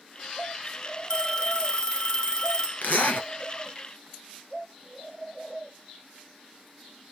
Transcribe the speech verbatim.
(no speech)